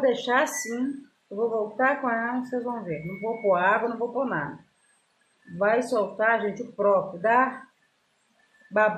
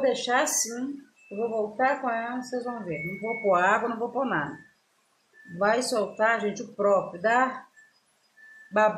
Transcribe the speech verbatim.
Vou deixar assim, eu vou voltar com ela, vocês vão ver. Não vou pôr água, não vou pôr nada. Vai soltar, gente, o próprio da babá.